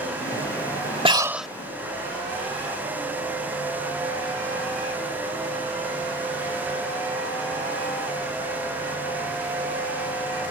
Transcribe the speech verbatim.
(no speech)